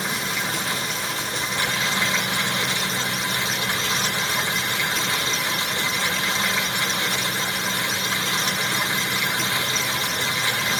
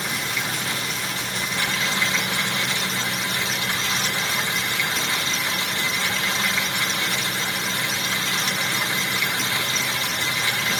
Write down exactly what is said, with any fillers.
(no speech)